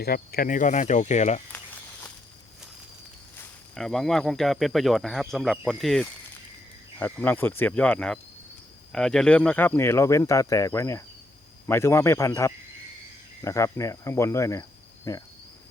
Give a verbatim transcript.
ครับแค่นี้ก็น่าจะโอเคแล้วหวังว่าคงจะเป็นประโยชน์นะครับสำหรับคนที่กำลังฝึกเสียบยอดนะครับอย่าลืมนะครับนี่เราเว้นตาแตกไว้เนี่ยหมายถึงว่าไม่พันทับนะครับเนี่ยข้างบนด้วยเนี่ยเนี่ย